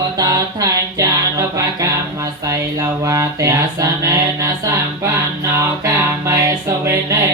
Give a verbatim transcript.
ตถาจานุปกรรมไสลวะเตสเนนะสัมปันโนกาเมสุวิเน